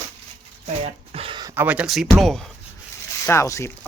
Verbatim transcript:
แปดเอาไว้จักสิบโลเก้าสิบ